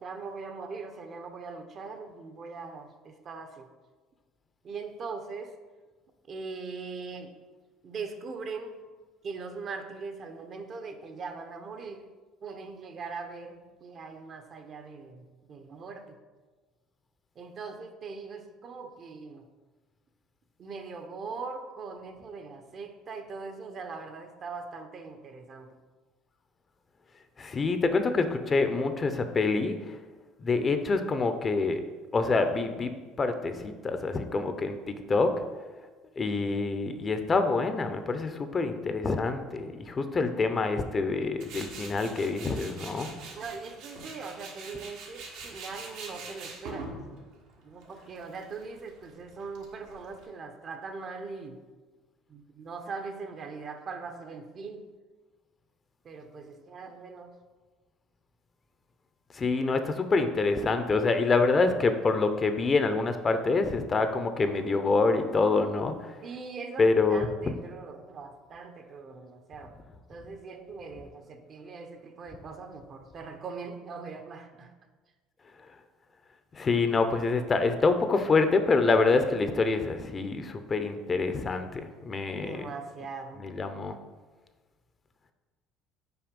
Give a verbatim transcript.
ya me voy a morir, o sea, ya no voy a luchar, voy a estar así. Y entonces eh, descubren que los mártires, al momento de que ya van a morir, pueden llegar a ver que hay más allá de, de la muerte. Entonces te digo, es como que medio gore con eso de la secta y todo eso, o sea, la verdad está bastante interesante. Sí, te cuento que escuché mucho esa peli. De hecho es como que, o sea, vi, vi partecitas así como que en TikTok y, y está buena, me parece súper interesante. Y justo el tema este de, del final que dices, ¿no? No, y es que sí, o sea, te digo, ese final no te lo esperas, ¿no? Porque, o sea, tú dices, pues son personas que las tratan mal y no sabes en realidad cuál va a ser el fin. Pero pues está bueno. Sí, no, está súper interesante, o sea, y la verdad es que por lo que vi en algunas partes está como que medio gore y todo, ¿no? Sí, es pero... bastante crudo, bastante crudo, demasiado. Entonces, si eres medio insusceptible a ese tipo de cosas, mejor te recomiendo no verla. Sí, no, pues está, está un poco fuerte, pero la verdad es que la historia es así, súper interesante. Me, Demasiado. Me llamó.